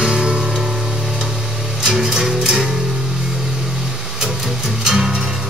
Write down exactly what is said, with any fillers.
(no speech)